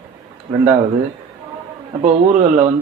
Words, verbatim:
ரெண்டாவது இப்போ ஊர்களில் வந்து